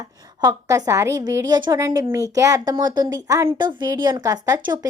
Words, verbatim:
ఒక్కసారి వీడియో చూడండి, మీకే అర్థమవుతుంది అంటూ వీడియోను కాస్త చూపి